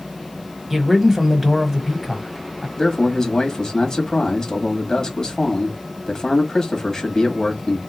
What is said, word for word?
He had ridden from the door of the Peacock. Therefore his wife was not surprised, although the dusk was falling, that Farmer Christopher should be at work in